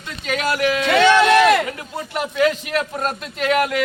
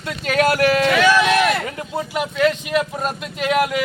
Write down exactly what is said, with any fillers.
రద్దు చేయాలి, రెండు పూట్ల పే షిప్ రద్దు చేయాలి.